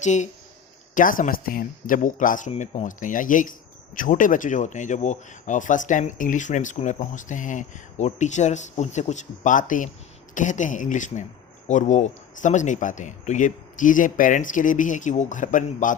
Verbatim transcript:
बच्चे क्या समझते हैं जब वो क्लासरूम में पहुंचते हैं, या ये छोटे बच्चे जो होते हैं जब वो first time English medium school में पहुंचते हैं और टीचर्स उनसे कुछ बातें कहते हैं इंग्लिश में और वो समझ नहीं पाते हैं। तो ये चीज़ें पेरेंट्स के लिए भी है कि वो घर पर बात